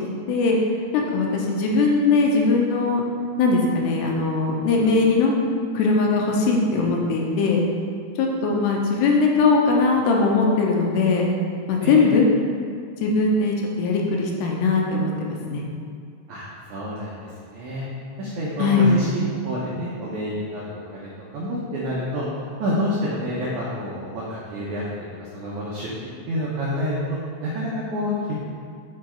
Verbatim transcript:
で、なんか私自分で自分のなんですかね、あの、ね、名義の車が欲しいって思っていて、ちょっと、まあ、自分で買おうかなとも思ってるので、ま、全部自分でちょっとやりくりしたいなって思ってますね。あ、そうなんですね。確かにこうご自はい。身の方でね、こう名義カードお金とかもってなると、まあ、どうしてもね、やっぱこう、ま、家計であったりとか、その後の出費っていうのを考えると、なかなかこうき